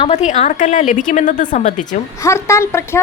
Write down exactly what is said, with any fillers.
അവധി ആർക്കെല്ലാം ലഭിക്കുമെന്നത് സംബന്ധിച്ചും ഹർത്താൽ പ്രഖ്യാപനം